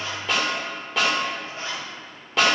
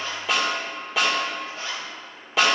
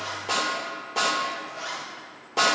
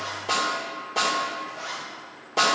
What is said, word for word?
(no speech)